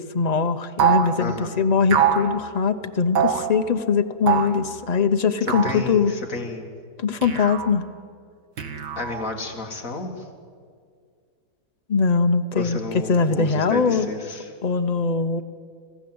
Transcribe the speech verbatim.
morre. Ai, mas N P C morre tudo rápido. Eu nunca sei o que eu vou fazer com eles. Aí eles já ficam você tem, tudo. Você tem. Tudo fantasma. Animal de estimação? Não, não tem. Não Quer dizer, na vida real ou, ou no.